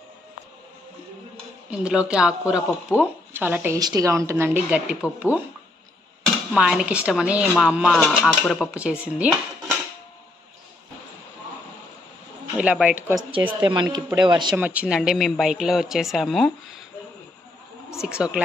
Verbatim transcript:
ఇందులోకి ఆకుకూర పప్పు చాలా టేస్టీగా ఉంటుందండి, గట్టి పప్పు. మా ఆయనకి ఇష్టమని మా అమ్మ ఆకుకూర పప్పు చేసింది. ఇలా బయటకు వచ్చేస్తే మనకి ఇప్పుడే వర్షం వచ్చిందండి. మేము బైక్లో వచ్చేసాము. సిక్స్ ఓ క్లాక్